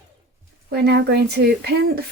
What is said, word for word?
We're now going to pin the